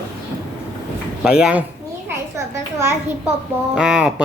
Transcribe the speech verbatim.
ไปยังนี่ใส่ส่วนผสมที่โปโปอ้าว